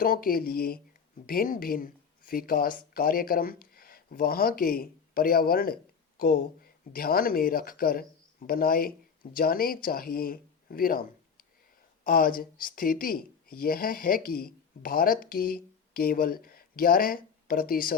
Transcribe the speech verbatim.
छात्रों के लिए भिन्न भिन्न विकास कार्यक्रम वहाँ के पर्यावरण को ध्यान में रखकर बनाए जाने चाहिए। विराम। आज स्थिति यह है कि भारत की केवल ग्यारह प्रतिशत